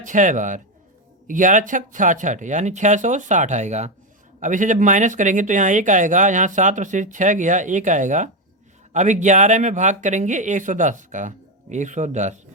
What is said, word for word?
छः बार, ग्यारह छक छाछठ यानी छः सौ साठ आएगा। अब इसे जब माइनस करेंगे तो यहाँ एक आएगा, यहाँ सात से छः गया एक आएगा। अब ग्यारह में भाग करेंगे एक सौ दस का, एक सौ दस